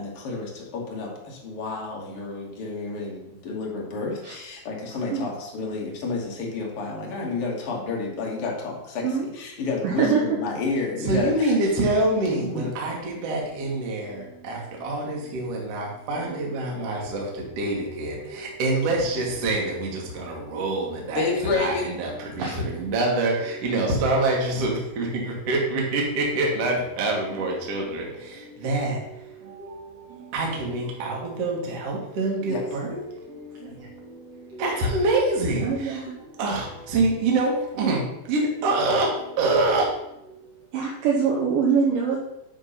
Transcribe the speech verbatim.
and the clitoris to open up as while you're getting ready to deliver birth. Like if somebody talks really, if somebody's a sapiophile, like, all right, you gotta talk dirty, like you gotta talk sexy, you gotta whisper in my ear. So you, gotta, you mean to tell me when I get back in there after all this healing and I finally allow myself to date again, and let's just say that we just gonna roll the dice and I end up producing another, you know, Starlight just with me and not having more children, that I can make out with them to help them get yes. birth? That's amazing. Uh, see, you know, you, uh, uh. yeah, because women know